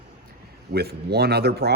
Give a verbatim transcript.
with one other product.